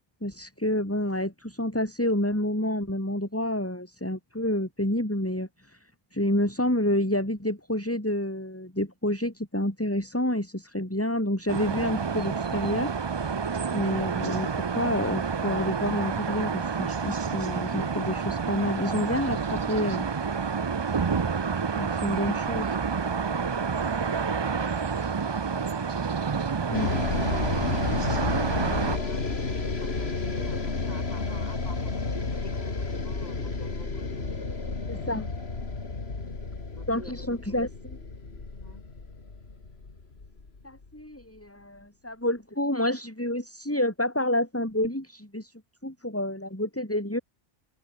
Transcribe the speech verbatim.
Parce que bon, être tous entassés au même moment, au même endroit, heu, c'est un peu, heu, pénible, mais, heu, j'ai il me semble, il y avait des projets de des projets qui étaient intéressants et ce serait bien donc j'avais vu un petit peu l'extérieur, mais, heu, pourquoi, heu, faut aller voir l'intérieur aussi? Je pense qu'ils ont fait des choses pas mal. Ils ont bien rattrapé, heu donc c'est une bonne chose. Mmh. C'est ça. Quand ils sont classés. Ouais. Classés et heu, ça vaut le coup. Moi, j'y vais aussi, heu, pas par la symbolique, j'y vais surtout pour, heu, la beauté des lieux.